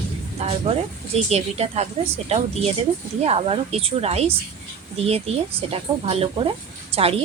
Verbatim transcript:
তারপরে যে গ্রেভিটা থাকবে সেটাও দিয়ে দেবে, দিয়ে আবারও কিছু রাইস দিয়ে দিয়ে সেটাকেও ভালো করে চাড়িয়ে